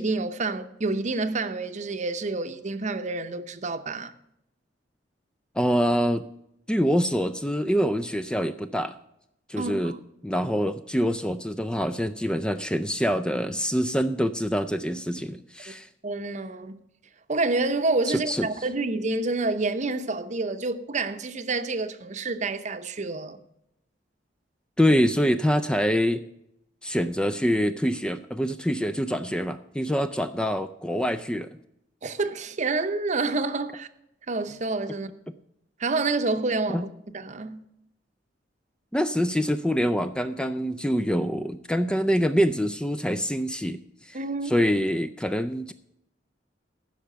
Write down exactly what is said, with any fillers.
一定有范有一定的范围，就是也是有一定范围的人都知道吧？呃，据我所知，因为我们学校也不大，就是哦，然后据我所知的话，好像基本上全校的师生都知道这件事情了。天呐，我感觉如果我是这个男是是，的，就已经真的颜面扫地了，就不敢继续在这个城市待下去了。对，所以他才选择去退学，呃，不是退学就转学嘛。听说他转到国外去了。我天呐，太好笑了，真的。还好那个时候互联网不啊，发达。那时其实互联网刚刚就有，刚刚那个面子书才兴起，所嗯以可能